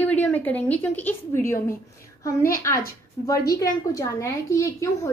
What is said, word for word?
video में करेंगे, क्योंकि इस वीडियो में हमने आज वर्गीकरण को जाना है कि ये क्यों हो